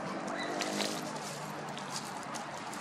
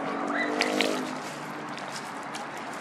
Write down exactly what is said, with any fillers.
(no speech)